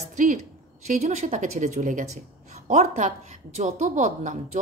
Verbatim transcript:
স্ত্রীর, সেই জন্য সে তাকে ছেড়ে চলে গেছে। অর্থাৎ যত বদনাম